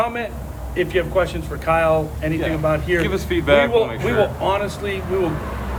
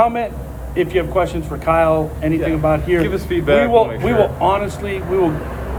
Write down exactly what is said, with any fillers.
Comment if you have questions for Kyle, anything yeah. about here. Give us feedback. We will, we will honestly, we will